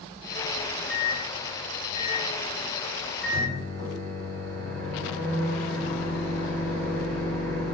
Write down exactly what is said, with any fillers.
(no speech)